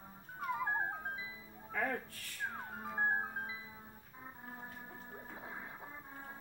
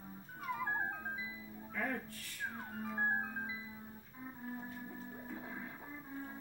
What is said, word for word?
Ouch!